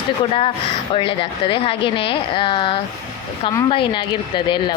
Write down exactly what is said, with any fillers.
ಕೂಡ ಒಳ್ಳೆಯದಾಗ್ತದೆ. ಹಾಗೆಯೇ ಕಂಬೈನ್ ಆಗಿರ್ತದೆ ಎಲ್ಲ